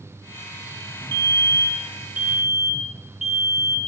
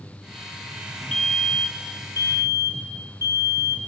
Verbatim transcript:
(no speech)